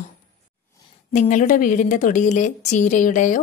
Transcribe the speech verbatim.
നിങ്ങളുടെ വീടിന്റെ തൊടിയിലെ ചീരയുടെയോ